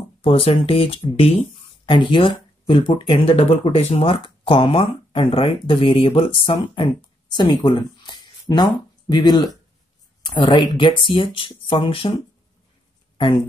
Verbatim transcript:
percentage D, and here we'll put end the double quotation mark, comma, and write the variable sum and semicolon. Now we will write getch function and